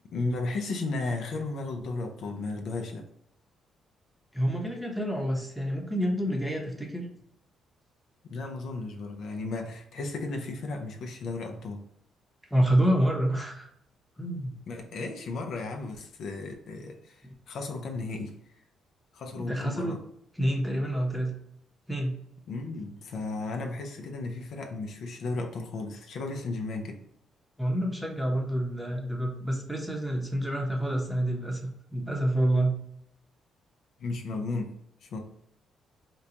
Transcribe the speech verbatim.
ما بحسش ان اخرهم ياخدوا دوري ابطال، ما ياخدوهاش لا. هما كده كده طلعوا، بس يعني ممكن ياخدوا اللي جاية تفتكر. لا ما اظنش برضه، يعني ما تحس كده في فرق مش وش دوري ابطال. هو خدوها مرة. ماشي مره يا عم، بس آه، آه، خسروا كام نهائي، ده خسروا خسروا مره. اتنين تقريبا أو تلاتة. اتنين. مم. فانا بحس كده ان في فرق مش وش دوري ابطال خالص، شبه باريس سان جيرمان كده. وأنا بشجع برضه ال- ليفربول، بس باريس سان جيرمان هتاخدها السنة دي للأسف، للأسف والله. مش مضمون، مش مضمون.